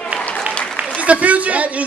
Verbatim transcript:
Is this the future? That is